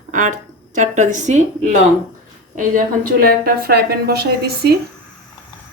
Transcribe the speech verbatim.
আর চারটা দিছি লং। এই যে এখন চুলায় একটা ফ্রাই প্যান বসাই দিছি।